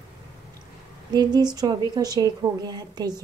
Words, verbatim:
लीजिए स्ट्रॉबेरी का शेक हो गया है तैयार।